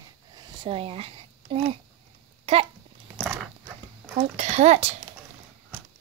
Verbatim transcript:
So yeah. Cut. Don't cut.